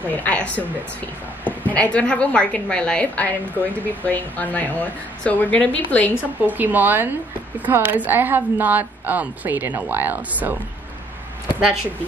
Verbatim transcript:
played. I assumed it's FIFA. And I don't have a Mark in my life. I am going to be playing on my own. So we're gonna be playing some Pokemon because I have not um, played in a while. So that should be